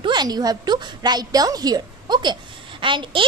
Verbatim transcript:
to and you have to write down here. Okay, and